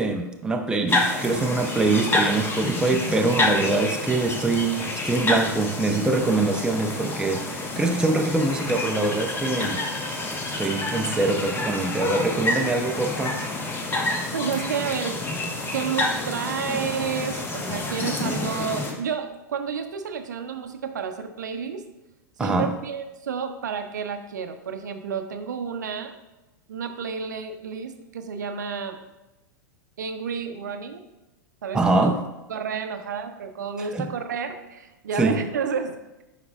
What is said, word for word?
una playlist, quiero hacer una playlist en Spotify, pero la verdad es que estoy, estoy en blanco, necesito recomendaciones porque quiero escuchar un ratito de música, pero la verdad es que estoy en cero prácticamente. A ver, recomiéndame algo, porfa. Pues es que, ¿qué música traes? ¿Quieres algo? Yo, cuando yo estoy seleccionando música para hacer playlist, siempre pienso para qué la quiero. Por ejemplo, tengo una, una playlist que se llama Angry Running, ¿sabes? Ajá. Correr enojada, pero como me gusta correr, ya sí. Veces